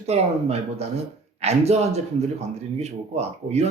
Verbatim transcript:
라는 말보다는 안전한 제품들을 건드리는 게 좋을 것 같고, 이런